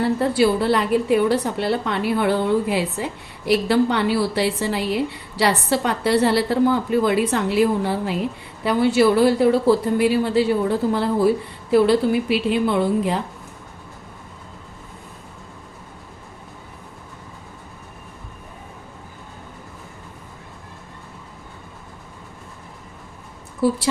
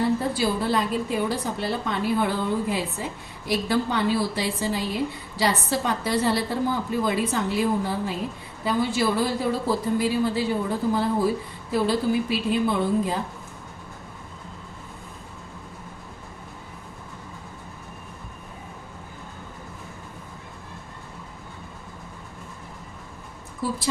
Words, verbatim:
नंतर जेवढं लागेल तेवढंच आपल्याला पाणी हळूहळू घ्यायचं आहे, एकदम पाणी ओतायचं नाही आहे. जास्त पातळ झालं तर मग आपली वडी चांगली होणार नाही. त्यामुळे जेवढं होईल तेवढं कोथिंबीरीमध्ये जेवढं तुम्हाला होईल तेवढं तुम्ही पीठ हे मळून घ्या. खूप